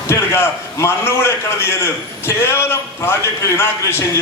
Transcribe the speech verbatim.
మన్ను కూడా ఎక్కడ తీయలేదు, కేవలం ప్రాజెక్టులు ఇనాగ్రేషన్